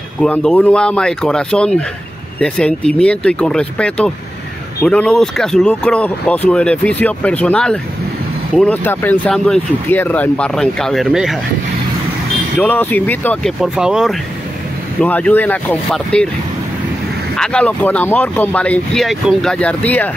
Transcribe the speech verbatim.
Cuando uno ama de corazón, de sentimiento y con respeto, uno no busca su lucro o su beneficio personal, uno está pensando en su tierra, en Barrancabermeja. Yo los invito a que por favor nos ayuden a compartir. Hágalo con amor, con valentía y con gallardía.